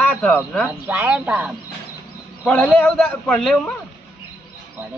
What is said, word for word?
था ना जाया था पढ़ ले पढ़ ले उमा